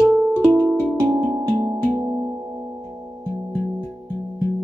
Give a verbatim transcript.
(no speech)